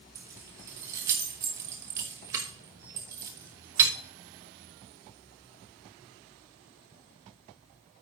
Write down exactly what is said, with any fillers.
(no speech)